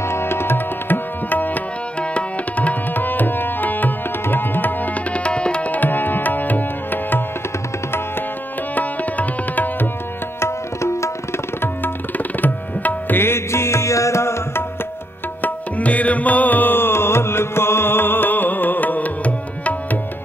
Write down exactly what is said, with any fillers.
जियरा निर्मोल को